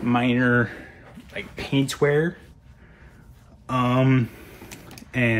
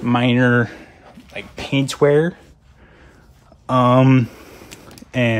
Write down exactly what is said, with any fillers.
minor like paint wear. Um, and